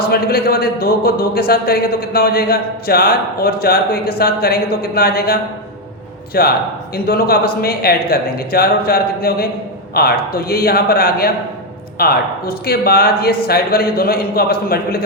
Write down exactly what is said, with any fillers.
Multiply करवाते हैं, दो को दो के साथ करेंगे तो कितना हो जाएगा चार, और चार को एक के साथ करेंगे तो कितना आ जाएगा चार। इन दोनों को आपस में ऐड कर देंगे, चार और चार कितने हो गए आठ, तो ये यहाँ पर आ गया आठ। उसके बाद ये साइड वाले जो दोनों इनको आपस में मल्टीप्लाई